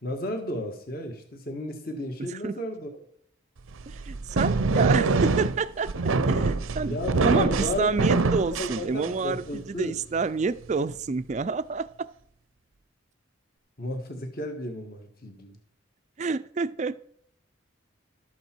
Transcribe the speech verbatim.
Nazar doğası ya işte. Senin istediğin şey nazar doğası. Sen ya. Sen Ya tamam tamam var. İslamiyet de olsun. MMORPG de Muhafazakar, İslamiyet de olsun ya. muhafazakar bir M M O R P G.